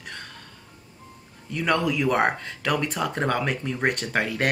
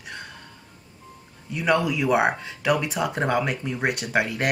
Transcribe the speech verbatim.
You know who you are. Don't be talking about make me rich in thirty days.